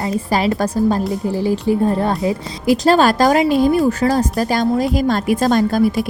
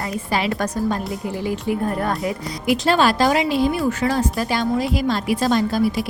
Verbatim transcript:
आणि सँडपासून बांधले गेलेले इथली घरं आहेत. इथलं वातावरण नेहमी उष्ण असतं, त्यामुळे हे मातीचं बांधकाम इथे